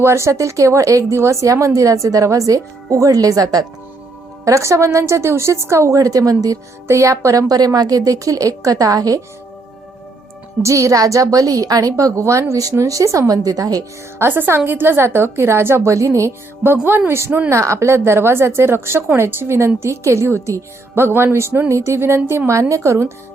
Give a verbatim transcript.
वर्षातील केवळ एक दिवस या मंदिराचे दरवाजे उघडले जातात. रक्षाबंधनच्या दिवशीच का उघडते मंदिर, तर या परंपरेमागे देखील एक कथा आहे जी राजा बली आणि भगवान विष्णूंशी संबंधित आहे. असं सांगितलं जातं की राजा बलीने भगवान विष्णूंना आपल्या दरवाजाचे रक्षक होण्याची विनंती केली होती. भगवान विष्णूंनी ती विनंती मान्य करून